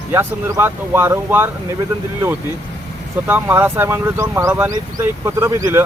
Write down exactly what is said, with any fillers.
या संदर्भात वारंवार निवेदन दिलेले होते. स्वतः महाराज साहेबांकडे जाऊन महाराजांनी तिथं एक पत्र बी दिलं